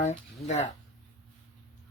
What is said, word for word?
Dạ.